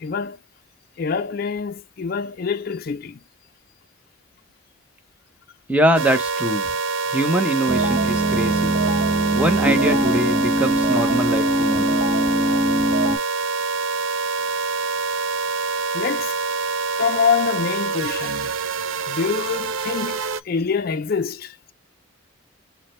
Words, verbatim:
even airplanes, even electricity. Yeah, that's true. Human innovation is crazy. One idea today becomes normal life tomorrow. Let's come on the main question. Do you think alien exist?